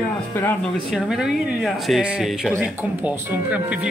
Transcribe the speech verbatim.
Sperando che sia una meraviglia, sì, è sì, cioè... così composto, un preamplificatore